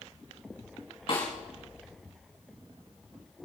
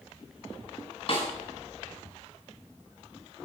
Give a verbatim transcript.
(no speech)